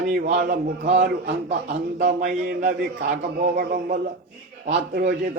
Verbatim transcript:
కానీ వాళ్ళ ముఖాలు అంత అందమైనవి కాకపోవడం వల్ల పాత్రోచిత